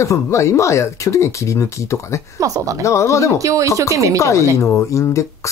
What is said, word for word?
まあ今は基本的に切り抜きとかね。まあそうだね。だからまあでも、切り抜きを一生懸命見たらね。各界のインデック